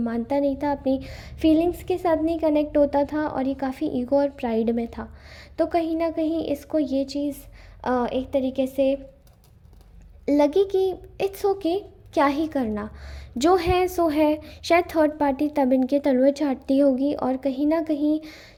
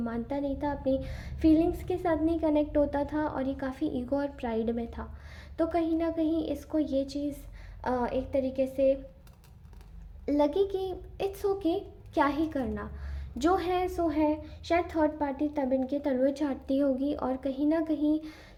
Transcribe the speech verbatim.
मानता नहीं था, अपनी फीलिंग्स के साथ नहीं कनेक्ट होता था और ये काफ़ी ईगो और प्राइड में था। तो कहीं ना कहीं इसको ये चीज़ एक तरीके से लगी कि इट्स ओके, क्या ही करना, जो है सो है। शायद थर्ड पार्टी तब इनके तलवे चाटती होगी और कहीं ना कहीं